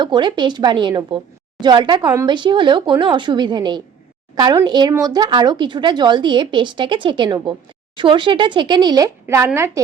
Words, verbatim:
করে পেস্ট বানিয়ে নেব। জলটা কম বেশি হলেও কোনো অসুবিধে নেই, কারণ এর মধ্যে আরও কিছুটা জল দিয়ে পেস্টটাকে ছেঁকে নেব। সর্ষেটা ছেঁকে নিলে রান্নার